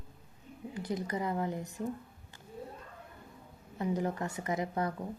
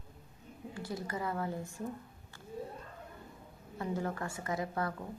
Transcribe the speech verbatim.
జీలకర్ర ఆవాలు వేసి అందులో కాస్త కరివేపాకు